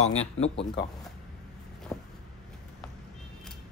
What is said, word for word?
còn nha, nút vẫn còn.